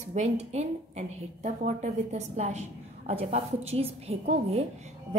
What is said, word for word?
went in and hit the water with a splash. और जब आप कुछ चीज़ फेंकोगे